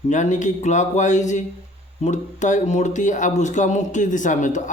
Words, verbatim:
यानी कि क्लॉकवाइज मुड़ता मुड़ती है। अब उसका मुख किस दिशा में, तो